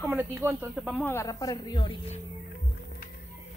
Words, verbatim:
Como les digo, entonces vamos a agarrar para el río ahorita.